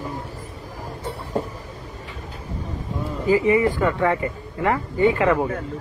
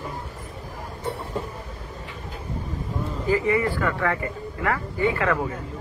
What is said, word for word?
ये ये इसका ट्रैक है ना, यही खराब हो गया।